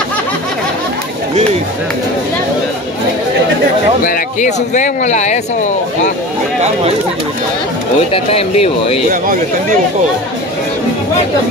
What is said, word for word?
Pero aquí subémosla a eso. Ah. Ahorita está en vivo. Muy amable, está en vivo todo.